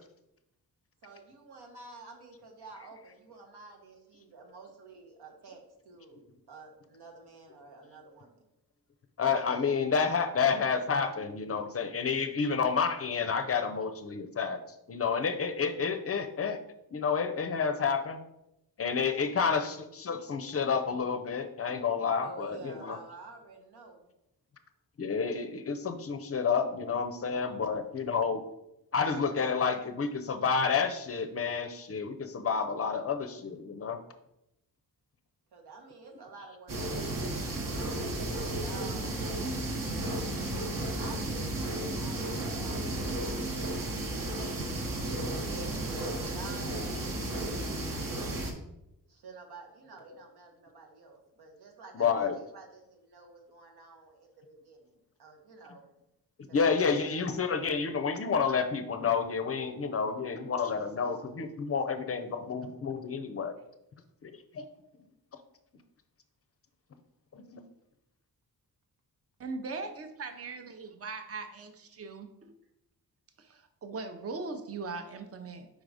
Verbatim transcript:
So you wouldn't mind, I mean, because y'all open, you wouldn't mind if she's emotionally attached to uh, another man or another woman? I, I mean, that ha- that has happened, you know what I'm saying? And it, even on my end, I got emotionally attached, you know, and it, it, it, it, it, it you know, it, it has happened. And it, it kind of sh- shook some shit up a little bit, I ain't gonna lie, oh, but, you know. I already know. Yeah, it, it, it shook some shit up, you know what I'm saying? But, you know, I just look at it like if we can survive that shit, man, shit, we can survive a lot of other shit, you know? Because, I mean, it's a lot of work. Shit about, you know, it don't matter to nobody else. But just like right. I think about just to know what's going on in the beginning, uh, you know. Yeah, yeah, you, you feel again, you know, when you want to let people know, yeah, we, you know, yeah, you want to let them know, because you, you want everything to move, move anyway. And that is primarily why I asked you what rules do you all implement